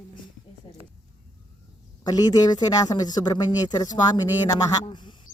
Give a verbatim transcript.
పల్లీ దేవసేనా సమేత సుబ్రహ్మణ్యేశ్వర స్వామినే నమః.